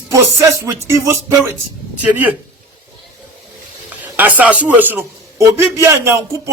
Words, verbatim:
possessed with evil spirits. Tienye. Asasu esu no obi bia Nyankopon